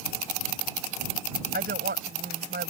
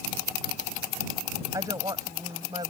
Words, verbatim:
I don't want to use my